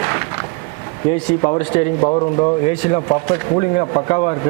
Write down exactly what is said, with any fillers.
AC power steering power உண்டோ ஏசிலாம் perfect கூலிங்லாம் பக்காவாக இருக்குது.